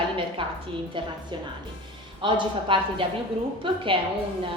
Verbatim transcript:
ai mercati internazionali. Oggi fa parte di Avio Group, che è un